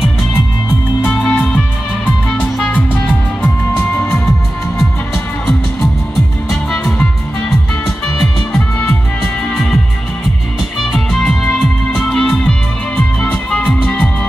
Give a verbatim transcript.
(no speech)